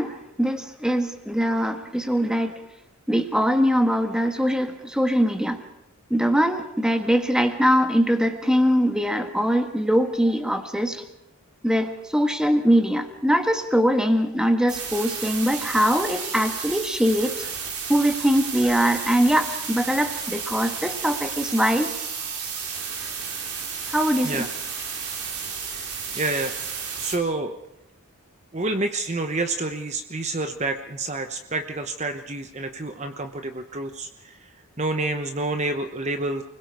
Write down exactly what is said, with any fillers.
This is the episode that we all knew about the social social media. The one that digs right now into the thing we are all low key obsessed with social media. Not just scrolling, not just posting, but how it actually shapes who we think we are. And yeah, buckle up because this topic is wild. How would you say? Yeah, yeah, yeah. So we will mix, you know, real stories, research-backed insights, practical strategies, and a few uncomfortable truths. No names, no nab- label,